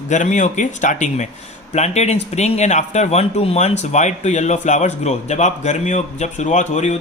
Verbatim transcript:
गर्मियों की स्टार्टिंग में। Planted in spring and after one two months white to yellow flowers grow. जब आप गर्मियों जब शुरुआत हो रही होती